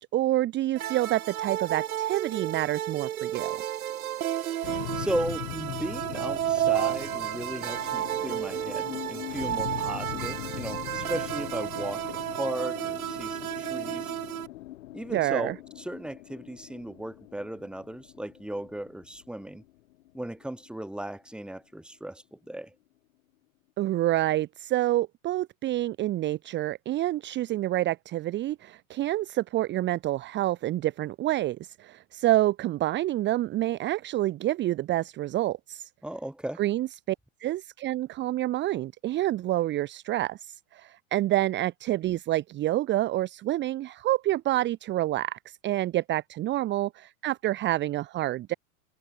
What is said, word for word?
or do you feel that the type of activity matters more for you? So, being outside really helps me clear my head and feel more positive, you know, especially if I walk in a park or see some trees. Even so, Sure. certain activities seem to work better than others, like yoga or swimming, when it comes to relaxing after a stressful day. Right. So, both being in nature and choosing the right activity can support your mental health in different ways. So, combining them may actually give you the best results. Oh, okay. Green spaces can calm your mind and lower your stress. And then activities like yoga or swimming help your body to relax and get back to normal after having a hard day.